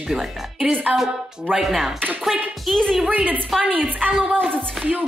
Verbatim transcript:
be like that. It is out right now. It's a quick, easy read. It's funny. It's LOLs. It's feel